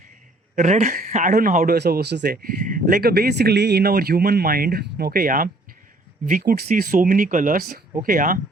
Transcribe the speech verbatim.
red, I don't know how to I supposed to say, like uh, basically in our human mind, okay, yeah, we could see so many colors, okay, yeah,